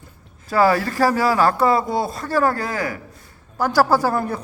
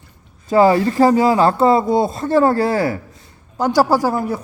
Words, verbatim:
자, 이렇게 하면 아까하고 확연하게 반짝반짝한 게